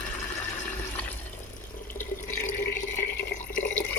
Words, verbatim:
(no speech)